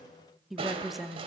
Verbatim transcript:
he represented